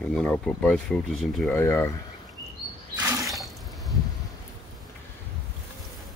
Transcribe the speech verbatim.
And then I'll put both filters into a uh,